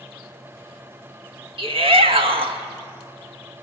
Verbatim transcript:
Yeah!